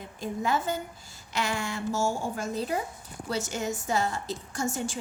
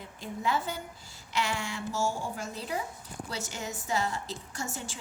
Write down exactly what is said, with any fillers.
eleven uh, mole over liter, which is the concentration